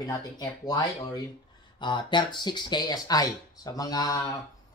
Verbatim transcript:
nating F Y or uh, thirty-six K S I sa mga